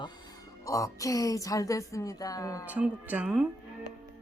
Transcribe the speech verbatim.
오케이, 잘 됐습니다. 오, 청국장.